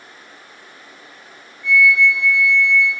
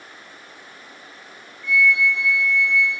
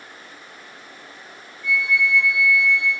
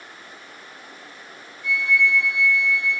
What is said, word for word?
(no speech)